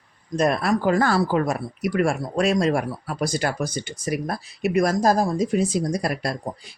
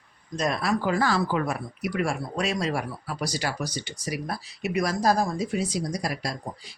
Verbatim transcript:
இந்த ஆம்கோல்னால் ஆம்கோல் வரணும், இப்படி வரணும், ஒரே மாதிரி வரணும், ஆப்போசிட் ஆப்போசிட். சரிங்களா? இப்படி வந்தால் தான் வந்து ஃபினிஷிங் வந்து கரெக்டாக இருக்கும்.